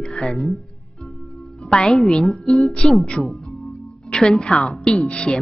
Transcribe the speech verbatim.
痕。白云依镜主，春草碧斜